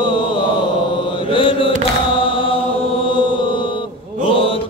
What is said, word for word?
और लुटाओ,